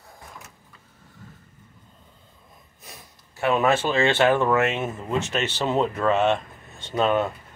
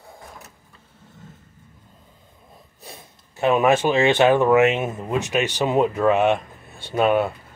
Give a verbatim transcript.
Kind of a nice little area. It's out of the rain. The wood stays somewhat dry. It's not a